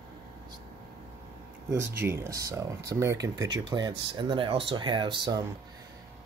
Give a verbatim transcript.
this genus. So it's American pitcher plants. And then I also have some